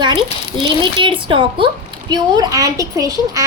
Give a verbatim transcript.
కానీ limited stock, pure antique finishing.